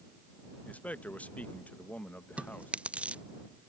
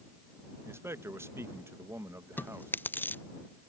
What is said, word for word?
The inspector was speaking to the woman of the house.